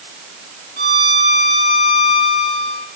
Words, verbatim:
(no speech)